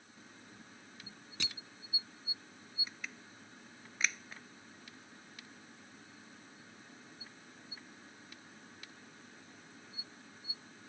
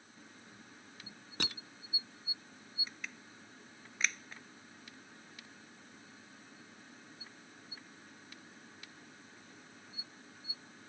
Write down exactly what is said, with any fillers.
(no speech)